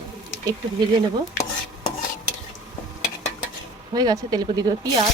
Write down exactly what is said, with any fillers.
একটু ভেজে নেব। হয়ে গেছে, তেলের উপর দিয়ে দেবো পেঁয়াজ।